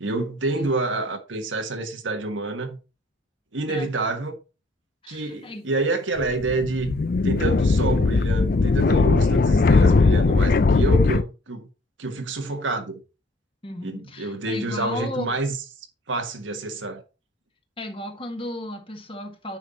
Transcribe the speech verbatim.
Eu tendo a, a pensar essa necessidade humana inevitável, que, É, e aí aquela ideia de tem tanto sol brilhando, tem tanta luz, tantas estrelas brilhando mais do que eu, que eu, que eu, que eu fico sufocado. uhum. E eu É tenho de usar um jeito igual, mais fácil de acessar. é igual quando a pessoa fala